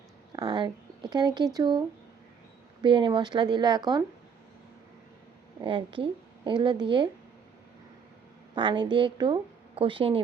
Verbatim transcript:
আর এখানে কিছু বিরিয়ানি মশলা দিল এখন আর কি, এগুলো দিয়ে পানি দিয়ে একটু কষিয়ে নিব।